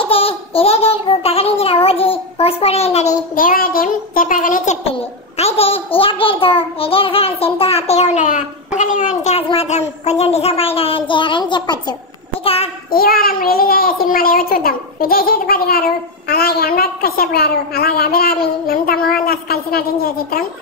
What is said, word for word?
అయితే ఇదే డేట్ కు ప్రకటించిన ఓజీ పోస్ట్పోన్ అయిందని దేవాలయ టీం చెప్పగానే చెప్పింది. అయితే ఈ అప్డేట్ తో ఎన్టీఆర్ ఫ్యాన్స్ ఎంతో హ్యాపీగా ఉండగా కళ్యాణ్ ఫ్యాన్స్ మాత్రం కొంచెం డిసప్పాయింట్ అయ్యారని చెప్పొచ్చు. ఇక ఈ వారం రిలీజ్ అయ్యే సినిమాలు ఏవో చూద్దాం. విజయ్ సేతుపతి గారు, అలాగే అనురాగ్ కశ్యప్ గారు, అలాగే అభిరామి, మమతా మోహన్ దాస్ కలిసి నటించిన చిత్రం